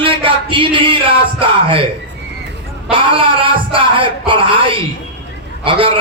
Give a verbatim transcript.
का तीन ही रास्ता है। पहला रास्ता है पढ़ाई। अगर